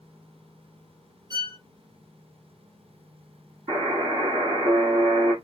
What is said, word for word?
(no speech)